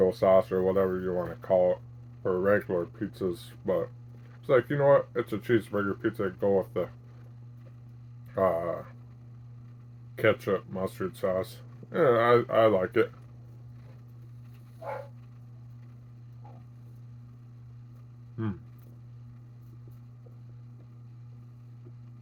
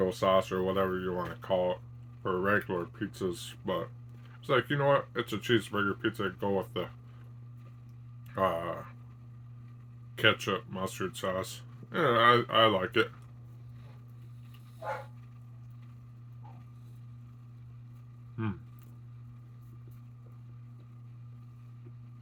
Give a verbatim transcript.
sauce or whatever you want to call it, or regular pizzas, but it's like, you know what, it's a cheeseburger pizza, go with the uh, ketchup, mustard sauce. Yeah, I, I like it. Hmm.